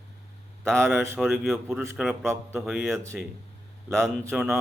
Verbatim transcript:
তাহারা স্বর্গীয় পুরস্কার প্রাপ্ত হইয়াছে। লাঞ্ছনা